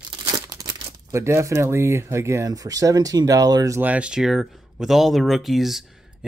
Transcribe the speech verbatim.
But definitely, again, for seventeen dollars last year, with all the rookies